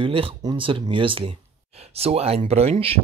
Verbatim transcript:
Natürlich unser Müsli. So ein Brunch